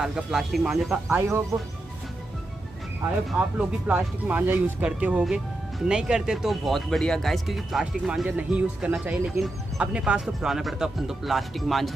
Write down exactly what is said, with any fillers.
हल्का प्लास्टिक मांझा था। I hope I hope आप लोग भी प्लास्टिक मांझा यूज़ करते होगे, नहीं करते तो बहुत बढ़िया गाइस, क्योंकि प्लास्टिक मांझा नहीं यूज़ करना चाहिए। लेकिन अपने पास तो पुराना पड़ता है, अपन तो प्लास्टिक मांझा